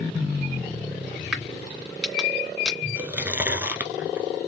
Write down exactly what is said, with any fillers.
(no speech)